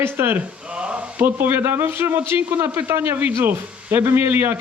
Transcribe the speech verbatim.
Majster, podpowiadamy w przyszłym odcinku na pytania widzów. Jakby mieli jak